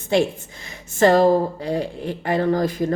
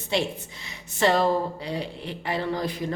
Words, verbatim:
States. So uh, I don't know if you know.